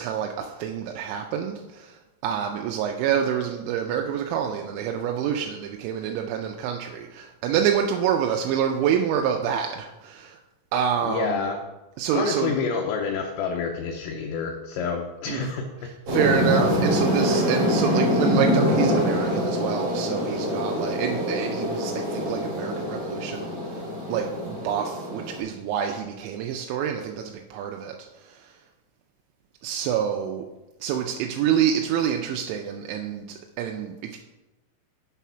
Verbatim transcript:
kind of like a thing that happened. Um, it was like, yeah, there was a, America was a colony, and then they had a revolution, and they became an independent country. And then they went to war with us, and we learned way more about that. Um, yeah. So, Honestly, so, we don't learn enough about American history either, so... Fair enough. And so this, and so like, Mike Dunn, he's an American as well, so he's got like, and, and he was, I think, like, American Revolution, like, buff, which is why he became a historian. I think that's a big part of it. So... So it's it's really it's really interesting, and and and if